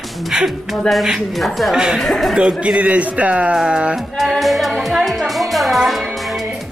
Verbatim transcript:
もう誰も信じない。ドッキリでした。